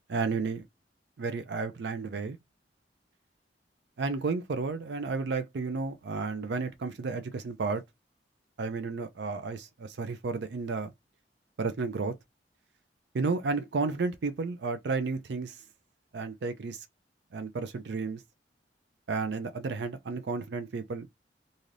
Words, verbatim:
and in a very outlined way. And going forward, and I would like to, you know, and when it comes to the education part, I mean, you know, uh, I s- uh, sorry for the in the personal growth, you know, and confident people uh, try new things and take risks and pursue dreams. And on the other hand, unconfident people